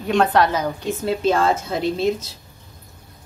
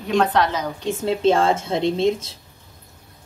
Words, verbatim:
ये मसाला है। इसमें प्याज, हरी मिर्च,